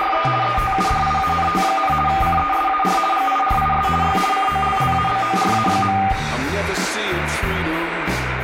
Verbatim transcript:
I'm never seeing freedom